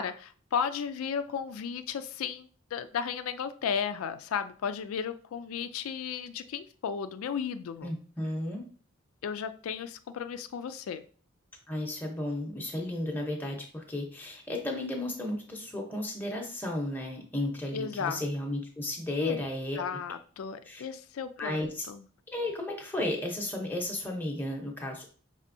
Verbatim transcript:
pode vir o convite, assim, da da rainha da Inglaterra, sabe, pode vir o convite de quem for, do meu ídolo. Uhum. Eu já tenho esse compromisso com você. Ah, isso é bom, isso é lindo, na verdade, porque, eh, também demonstra muito da sua consideração, né, entre ali o que você Exato. realmente considera ele. Exato, esse é o Mas ponto. e aí, como é que foi essa sua essa sua amiga, no caso?